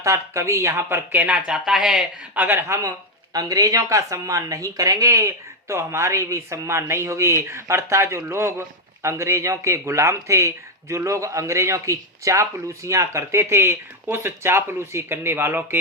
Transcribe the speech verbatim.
अर्थात कवि यहाँ पर कहना चाहता है, अगर हम अंग्रेजों का सम्मान नहीं करेंगे तो हमारी भी सम्मान नहीं होगी। अर्थात जो लोग अंग्रेजों के गुलाम थे, जो लोग अंग्रेजों की चापलूसियाँ करते थे, उस चापलूसी करने वालों के